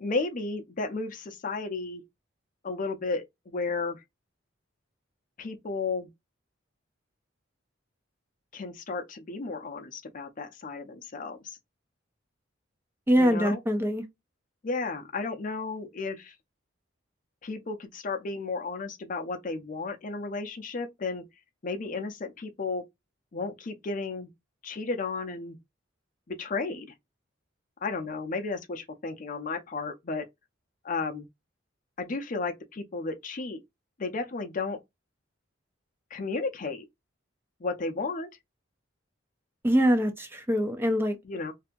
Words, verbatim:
maybe that moves society a little bit where people can start to be more honest about that side of themselves, you Yeah, know? definitely. Yeah, I don't know if people could start being more honest about what they want in a relationship, then maybe innocent people won't keep getting cheated on and betrayed. I don't know. Maybe that's wishful thinking on my part, but um, I do feel like the people that cheat, they definitely don't communicate what they want, Yeah, that's true. And like you know?